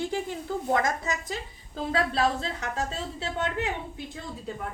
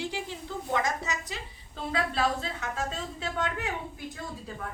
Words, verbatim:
এদিকে কিন্তু বর্ডার থাকছে, তোমরা ব্লাউজের হাতাতেও দিতে পারবে এবং পিঠেও দিতে পারবে।